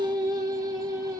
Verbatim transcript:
(no speech)